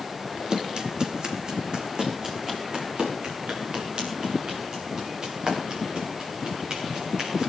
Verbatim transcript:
(no speech)